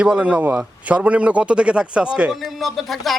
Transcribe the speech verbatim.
কি বলেন মামা, সর্বনিম্ন কত থেকে থাকছে আজকে? সর্বনিম্ন আপনার থাকছে